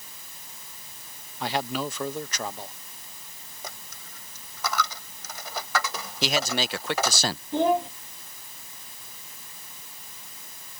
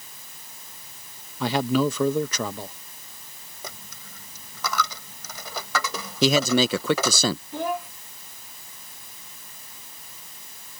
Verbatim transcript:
I had no further trouble. He had to make a quick descent.